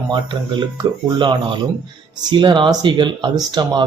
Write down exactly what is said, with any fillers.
மாற்றங்களுக்கு உள்ளானாலும் சில ராசிகள் அதிர்ஷ்டமாக